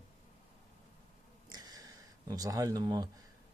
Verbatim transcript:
В загальному